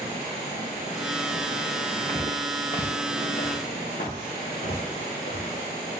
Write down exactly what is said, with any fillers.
(no speech)